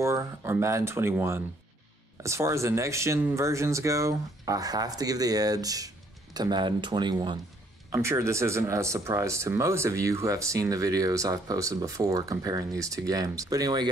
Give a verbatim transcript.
four or Madden twenty-one. As far as the next-gen versions go, I have to give the edge to Madden twenty-one. I'm sure this isn't a surprise to most of you who have seen the videos I've posted before comparing these two games. But anyway, guys,